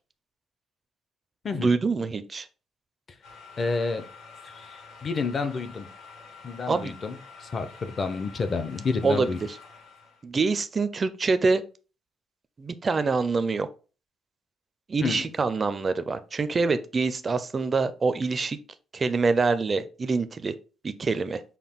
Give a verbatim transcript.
Hı hı. Duydun mu hiç? Ee, birinden duydum. Birinden Abi duydum. Sartır'dan mı, Nietzsche'den mi? Birinden duydum. olabilir. Geist'in Türkçe'de bir tane anlamı yok. Hı. İlişik anlamları var. Çünkü evet, Geist aslında o ilişik kelimelerle ilintili bir kelime.